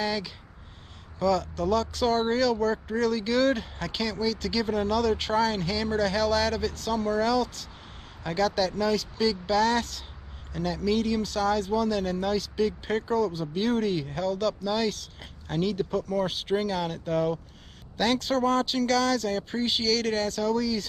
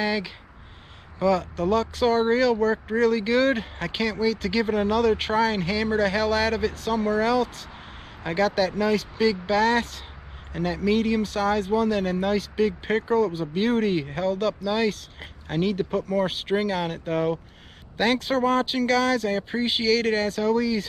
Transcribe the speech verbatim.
But the Luxor reel worked really good. I can't wait to give it another try and hammer the hell out of it somewhere else. I got that nice big bass and that medium sized one and a nice big pickerel. It was a beauty. It held up nice. I need to put more string on it though. Thanks for watching, guys. I appreciate it as always.